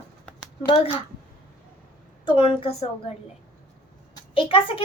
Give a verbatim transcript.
बघा तोंड कसं उघडलंय. एका सेकंड